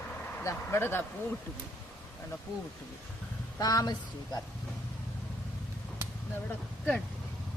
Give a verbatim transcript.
ഇതാ ഇവിടെ ഇതാ പൂ വിട്ടുപോയി, കണ്ടോ പൂ വിട്ടുപോയി, താമസിച്ചു കറക്റ്റ് ഇവിടെ ഒക്കെ ഉണ്ട്.